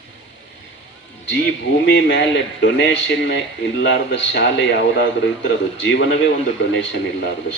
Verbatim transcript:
G ಭೂಮಿ ಮೇಲೆ donation ಇಲ್ಲಾರ್ದ ಶಾಲೆ ಯಾವುದಾದ್ರೂ ಇದ್ರೆ ಅದು ಜೀವನವೇ ಒಂದು ಡೊನೇಷನ್ ಇಲ್ಲಾರ್ದ